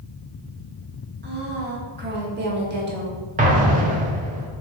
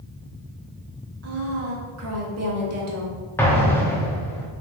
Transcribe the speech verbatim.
Ah, cried Benedetto.